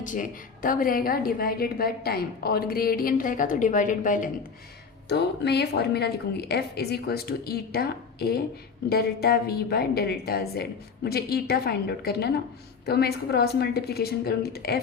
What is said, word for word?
नीचे, तब रहेगा डिवाइडेड बाय टाइम, और ग्रेडियंट रहेगा तो डिवाइडेड बाय लेंथ। तो मैं ये फॉर्मूला लिखूंगी, F is equals to eta A delta we by delta Z. मुझे ईटा फाइंड आउट करना है ना, तो मैं इसको क्रॉस मल्टीप्लिकेशन करूँगी तो एफ